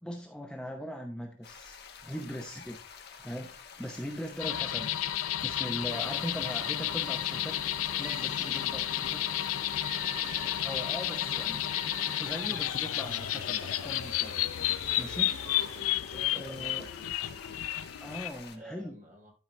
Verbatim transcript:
بص هو كان عباره عن مكبس، ديب بريس كده، فاهم؟ بس ديب بريس ده لو اتقطم، مش ال- عارف انت العقليه بتطلع في الشاشات، ناس بتيجي بيطلع في الشاشات. هو اه بس يعني زيه، بس بيطلع خشب احسن من شويه. ماشي. اه, آه حلو. فاهم اه.